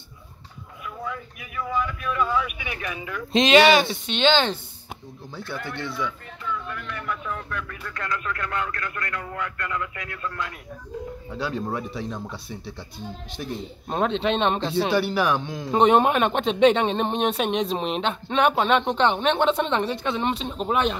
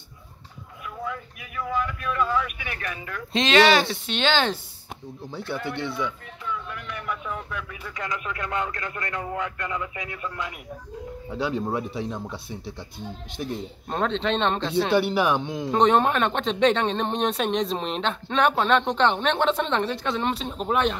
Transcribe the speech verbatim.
You, you want to build a horse in Uganda? Yes, yes. yes. O mai já tem isso. Let me make myself a bit of kind of so can I can also know what and I'll send you some money. Agambye mulwadde talina amuka sente kati. Kitegeera. Mulwadde talina amuka sente. Ye talina amu. Ngo yo mwana kwate bed ange ne munyonsa emyezi mwenda. Nakwa natuka. Nengo dasana zange zechikaze ne musinyo ko bulaya.